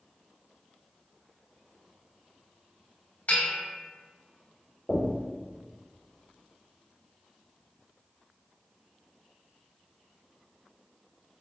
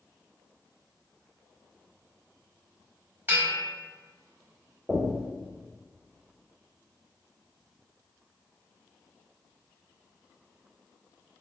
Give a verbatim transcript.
(no speech)